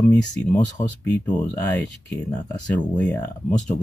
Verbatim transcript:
Miss in most hospitals, I H K na kasero where most of